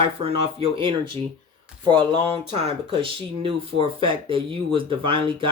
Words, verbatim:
deciphering off your energy for a long time because she knew for a fact that you was divinely guided.